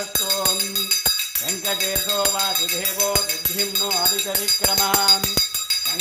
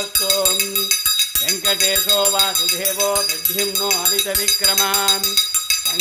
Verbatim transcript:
वेंकटेशो वासुदेवो विद्धिन्नो Adit विक्रमान्